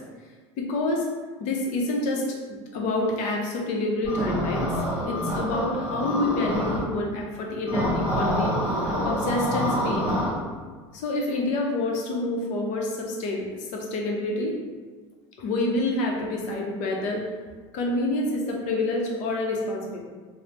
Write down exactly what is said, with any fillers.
because this isn't just about apps or delivery timelines. It's about how we value human effort in an economy obsessed and speed. So, if India wants to move forward sustain, sustainability, we will have to decide whether convenience is a privilege or a responsibility.